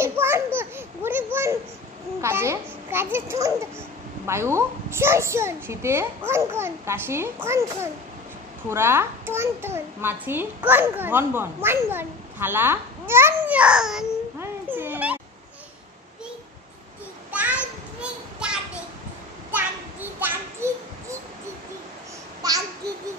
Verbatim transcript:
কাজে কাজে বায়ু শীতে কাশি ফোড়া মাছি বন বন থালা